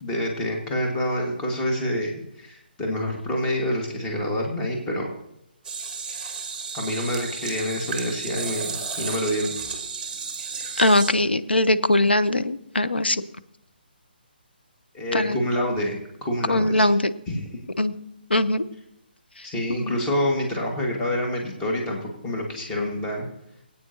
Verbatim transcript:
de, tenían que haber dado el coso ese de, del mejor promedio de los que se graduaron ahí, pero a mí no me querían en esa universidad y, me- y no me lo dieron. Ah, ok, el de Culande, algo así. Eh, Para cum laude, cum con laude, sí. laude. Mm, ujú. Sí, incluso mi trabajo de grado era meritorio y tampoco me lo quisieron dar.